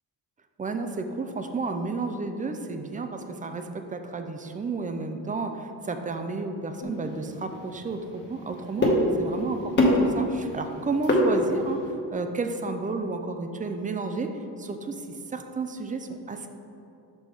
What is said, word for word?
Ouais, non, c'est cool. Franchement, un mélange des deux, c'est bien parce que ça respecte la tradition et en même temps, ça permet aux personnes, bah, de se rapprocher autrement autrement, en fait. C'est vraiment important comme ça. Alors, comment choisir, hein, heu, quel symbole ou encore rituel mélanger, surtout si certains sujets sont assez